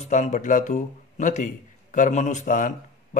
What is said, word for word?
સ્થાન બદલાતું નથી, કર્મનું સ્થાન